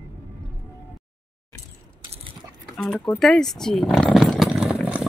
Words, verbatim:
আমরা কোথায় এসেছি?